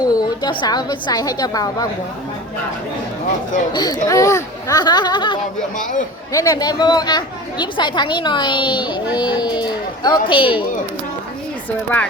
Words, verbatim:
โอ้เจ้าสาวไปใส่ให้เจ้าบ่าวบ้างบ่เนี่ยเนี่ยเนี่ยมองอ่ะยิ้มใส่ทางนี้หน่อยโอเคสวยมาก